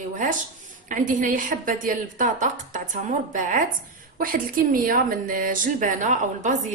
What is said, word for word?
وهاش عندي هنايا حبه ديال البطاطا قطعتها مربعات، واحد الكميه من جلبانه او البازيل